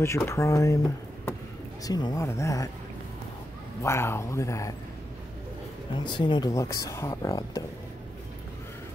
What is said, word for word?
Voyager Prime. Seen a lot of that. Wow, look at that. I don't see no deluxe hot rod though.